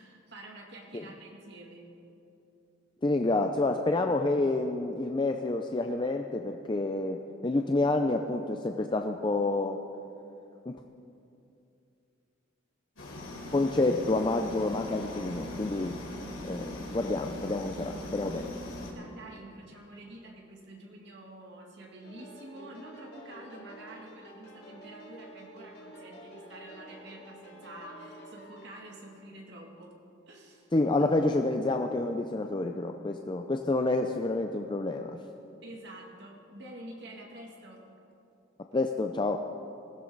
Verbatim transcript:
fare una chiacchierata sì. insieme. Ti ringrazio, speriamo che il meteo sia clemente perché negli ultimi anni appunto è sempre stato un po' un concetto a maggio, ma anche a giugno, quindi eh, guardiamo, guardiamo come sarà, speriamo bene. Dai, incrociamo le dita che questo giugno sia bellissimo, non troppo caldo magari, quella giusta temperatura che ancora consente di stare all'aria aperta senza soffocare o soffrire troppo. Sì, alla peggio ci organizziamo anche i condizionatori, però questo, questo non è sicuramente un problema. Esatto. Bene Michele, a presto. A presto, ciao.